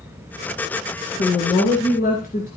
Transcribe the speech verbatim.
From the moment he left the